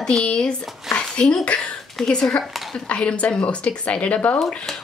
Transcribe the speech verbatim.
These, I think these are the items I'm most excited about